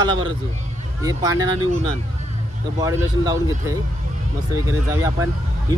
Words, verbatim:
आला बरं जो हे पाण्याने आणि उन्हान तर बॉडी लोशन लावून घेते मस्त वगैरे जाऊया आपण